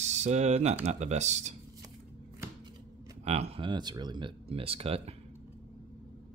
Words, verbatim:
It's uh, not, not the best. Wow, that's a really mi miscut.